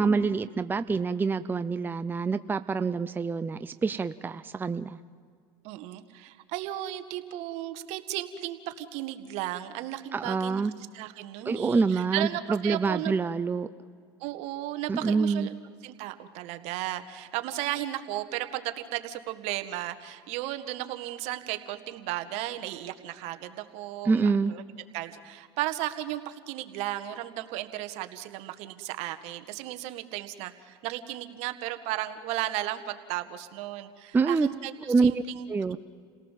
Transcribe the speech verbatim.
Mga maliliit na bagay na ginagawa nila na nagpaparamdam sa'yo na espesyal ka sa kanila? Mm. Ayun, yung tipong kahit simpleng pakikinig lang, ang laking bagay na Oo. kasi sa'kin nun, Uy, oo eh. Lalo naman, na kasi ako problemado nap lalo. oo, napaka-emosyonal Mm. ko kasing tao talaga. Ah, masayahin ako, pero pagdating talaga sa problema, yun dun ako minsan kahit konting bagay naiiyak na kaagad ako, ma Mm. mabigat kaagad para sa'kin yung pakikinig lang, yung ramdam ko interesado silang makinig sa akin. Kasi minsan may times na nakikinig nga pero parang wala na lang pagtapos nun. Mm, Akin kahit yung totoo nangyari simpleng sa'yo?